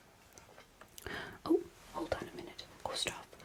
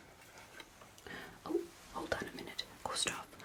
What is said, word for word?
Oh, hold on a minute. Gustav,